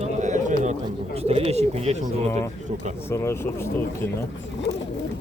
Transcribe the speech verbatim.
czterdzieści pięćdziesiąt złotych sztuka. Zależy od sztuki, no.